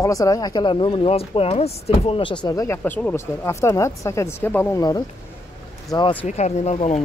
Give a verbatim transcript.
Xohlasalar akalar nomerini yozib qo'yamiz, telefonlashasizlarda gaplashib olasizlar. Avtomat, sakadiska ballonlari, zavodskiy karniylar ballonlari